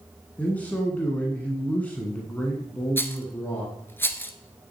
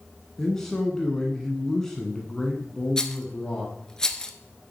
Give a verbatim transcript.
In so doing, he loosened a great boulder of rock